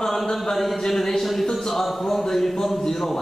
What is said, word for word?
Random variable generation itu are from the uniform zero one.